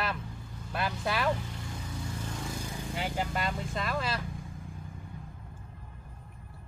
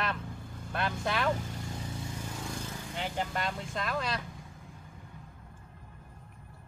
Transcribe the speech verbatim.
ba mươi sáu, hai trăm ba mươi sáu ha.